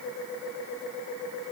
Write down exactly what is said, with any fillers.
(no speech)